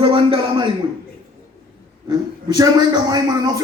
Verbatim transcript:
Wandala mai mwe. Busha mwenga mai mwana